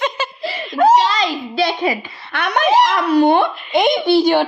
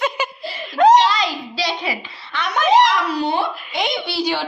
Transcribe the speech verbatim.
guys দেখেন আমার আম্মু এই ভিডিও